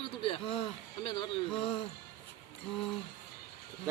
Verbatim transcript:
துட்டியா?